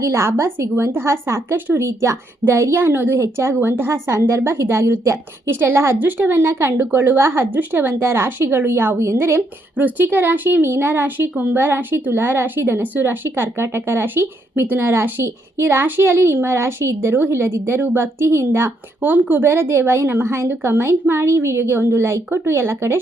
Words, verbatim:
ಲಾಭ ಸಿಗುವಂತಹ ಸಾಕಷ್ಟು ರೀತಿಯ ಧೈರ್ಯ ಅನ್ನೋದು ಹೆಚ್ಚಾಗುವಂತಹ ಸಂದರ್ಭ ಇದಾಗಿರುತ್ತೆ. ಇಷ್ಟೆಲ್ಲ ಅದೃಷ್ಟವನ್ನು ಕಂಡುಕೊಳ್ಳುವ ಅದೃಷ್ಟವಂತ ರಾಶಿಗಳು ಯಾವುವು ಎಂದರೆ ವೃಶ್ಚಿಕ ರಾಶಿ, ಮೀನ ರಾಶಿ, ಕುಂಭ ರಾಶಿ, ತುಲಾ ರಾಶಿ, ಧನಸ್ಸು ರಾಶಿ, ಕರ್ಕಾಟಕ ರಾಶಿ, ಮಿಥುನ ರಾಶಿ. ಈ ರಾಶಿಯಲ್ಲಿ ನಿಮ್ಮ ರಾಶಿ ಇದ್ದರೂ ಇಲ್ಲದಿದ್ದರೂ ಭಕ್ತಿಯಿಂದ ಓಂ ಕುಬೇರ ದೇವಾಯ ನಮಃ ಎಂದು ಕಮೆಂಟ್ ಮಾಡಿ, ವಿಡಿಯೋಗೆ ಒಂದು ಲೈಕ್ ಕೊಟ್ಟು ಎಲ್ಲ ಕಡೆ